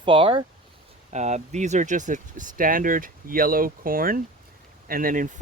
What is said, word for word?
far. Uh, these are just a standard yellow corn, and then in